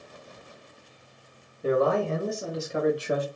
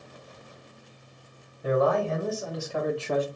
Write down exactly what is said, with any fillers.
There lie endless undiscovered treasures.